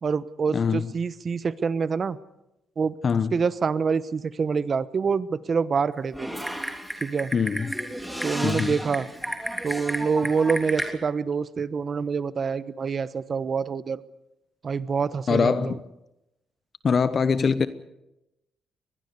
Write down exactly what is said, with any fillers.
और उस जो हाँ सी सी सेक्शन में था ना, वो उसके हाँ। जस्ट सामने वाली सी सेक्शन वाली क्लास थी, वो बच्चे लोग बाहर खड़े थे। ठीक है। हम्म। तो उन्होंने देखा, तो उन लोग वो लोग मेरे अच्छे काफी दोस्त थे, तो उन्होंने मुझे बताया कि भाई ऐसा ऐसा हुआ था उधर। भाई बहुत हंसे और थे हम आप लोग। और आप आगे चल के